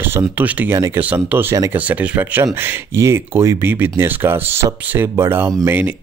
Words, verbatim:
संतुष्टि यानी कि संतोष यानी कि सेटिस्फैक्शन, ये कोई भी बिजनेस का सबसे बड़ा मेन